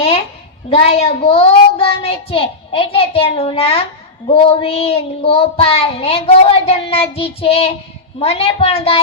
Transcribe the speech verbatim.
ગાય બહુ ગમે છે એટલે તેનું નામ ગોવિંદ, ગોપાલ ને ગોવર્ધનનાથજી છે. મને પણ ગાય